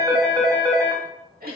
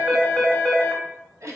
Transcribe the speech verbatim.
(no speech)